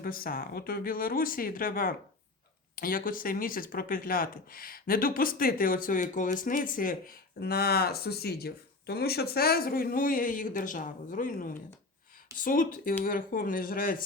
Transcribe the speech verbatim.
небеса. От у Білорусі треба як оцей місяць пропетляти. Не допустити оцієї колесниці на сусідів. Тому що це зруйнує їх державу. Зруйнує. Суд і Верховний Жрець